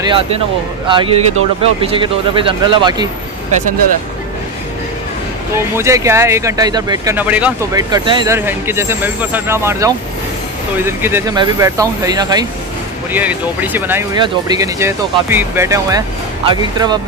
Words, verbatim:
ये आते हैं ना, वो आगे के दो डब्बे और पीछे के दो डब्बे जनरल है, बाकी पैसेंजर है। तो मुझे क्या है, एक घंटा इधर वेट करना पड़ेगा। तो वेट करते हैं इधर, इनके जैसे मैं भी पसंद ना मार जाऊँ, तो इनके जैसे मैं भी बैठता हूँ कहीं ना कहीं। और ये झोपड़ी सी बनाई हुई है, झोपड़ी के नीचे तो काफ़ी बैठे हुए हैं। आगे की तरफ अब